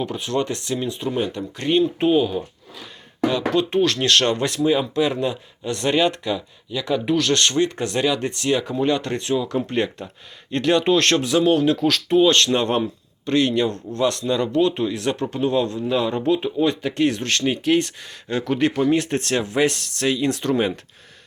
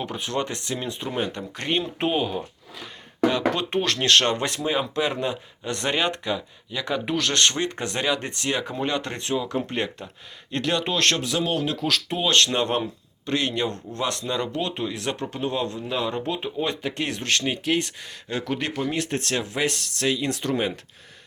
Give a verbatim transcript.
Попрацювати з цим інструментом. Крім того, потужніша восьмиамперна зарядка, яка дуже швидко зарядить ці акумулятори цього комплекту. І для того, щоб замовник уж точно вам прийняв вас на роботу і запропонував на роботу ось такий зручний кейс, куди поміститься весь цей інструмент.